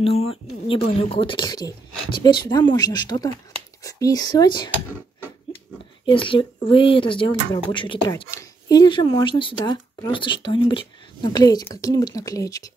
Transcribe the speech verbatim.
но не было ни у кого таких идей. Теперь сюда можно что-то вписывать, если вы это сделали в рабочую тетрадь. Или же можно сюда просто что-нибудь наклеить, какие-нибудь наклеечки.